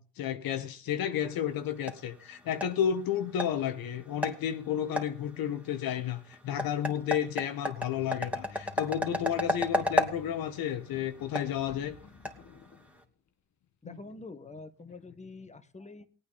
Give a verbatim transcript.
যা গেছে, যেটা গেছে ওইটা তো গেছে। একটা তো ট্যুর দেওয়া লাগে, অনেকদিন কোনো কারণে ঘুরতে টুরতে যাই না, ঢাকার মধ্যে জ্যাম আর ভালো লাগে না। তো বন্ধু, তোমার কাছে কি কোনো প্ল্যান প্রোগ্রাম আছে যে কোথায় যাওয়া যায়? দেখো বন্ধু, আহ, তোমরা যদি আসলেই